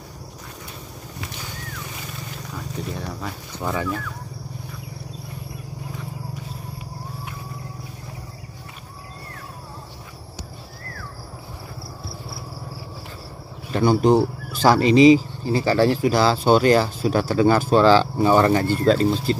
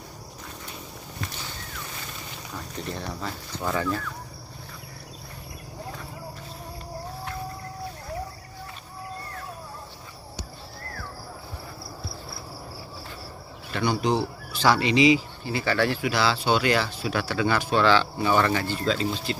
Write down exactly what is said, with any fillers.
Nah, itu dia teman-teman suaranya. Dan untuk saat ini, ini keadaannya sudah sore ya, sudah terdengar suara orang ngaji juga di masjid.